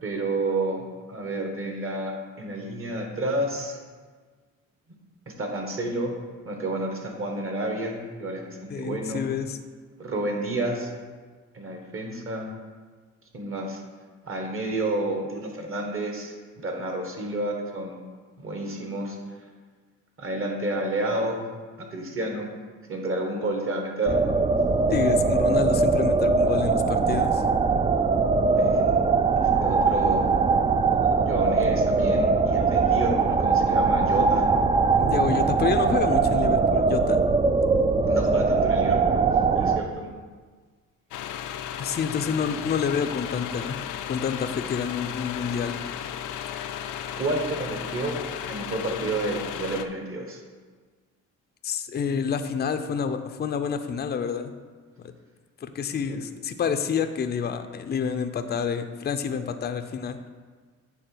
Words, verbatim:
Pero, a ver, de la, en la línea de atrás está Cancelo, aunque bueno, ahora está jugando en Arabia, igual es bastante Sí, sí bueno. ves. Rubén Díaz en la defensa. ¿Quién más? Al medio, Bruno Fernández, Bernardo Silva, que son buenísimos. Adelante a Leao, a Cristiano, siempre algún gol te va a meter. Sí, es que Ronaldo siempre mete algún gol en los partidos. Eh, este otro, Joao Neves también, y el del Liverpool, ¿cómo se llama? Jota, Diego Jota, pero ya no juega mucho en Liverpool, Jota. no juega tanto en el Liverpool, es cierto. Sí, entonces no, no le veo con tanta, con tanta fe que gane un, un mundial. ¿Cuál te pareció el mejor partido del Mundial dos mil veintidós? S- eh, la final fue una, bu- fue una buena final, la verdad. Porque sí, sí parecía que le iba, le iban a empatar, eh, Francia iba a empatar al final.